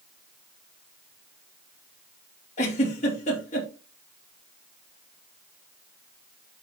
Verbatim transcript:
(no speech)